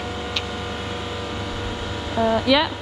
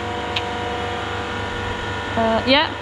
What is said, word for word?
Uh, yeah.